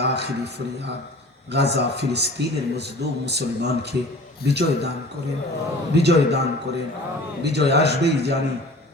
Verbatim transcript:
আখিরি ফরিয়াদ, গাজা ফিলিস্তিনের মজলুম মুসলমানকে বিজয় দান করেন, বিজয় দান করেন। বিজয় আসবেই জানি,